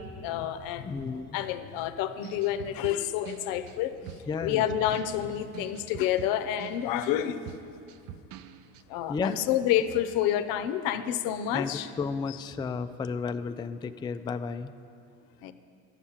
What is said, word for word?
uh, and I mean, uh, talking to you, and it was so insightful. Yeah, We have learned so many things together, and uh, I'm yeah. so grateful for your time. Thank you so much. Thank you so much uh, for your valuable time. Take care. Bye bye. Bye.